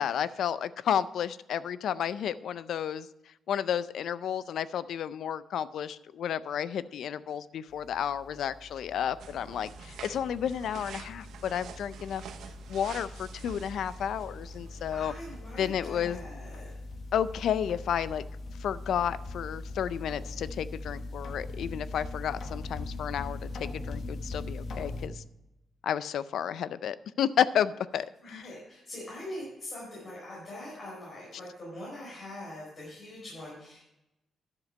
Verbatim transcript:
I felt accomplished every time I hit one of those one of those intervals, and I felt even more accomplished whenever I hit the intervals before the hour was actually up, and I'm like, "It's only been an hour and a half, but I've drank enough water for two and a half hours," and so then it was okay if I, like, forgot for thirty minutes to take a drink, or even if I forgot sometimes for an hour to take a drink, it would still be okay because I was so far ahead of it. But